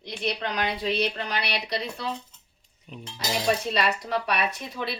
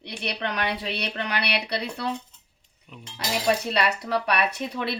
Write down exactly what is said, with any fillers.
એટલે જે પ્રમાણે જોઈએ એ પ્રમાણે એડ કરીશું અને પછી લાસ્ટમાં પાછી થોડી